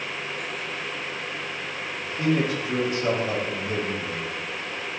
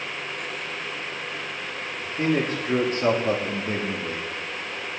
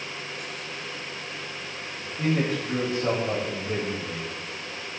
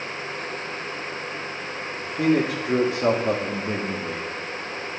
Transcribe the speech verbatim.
Phoenix drew itself up indignantly.